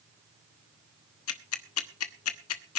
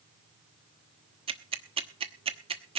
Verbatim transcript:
(no speech)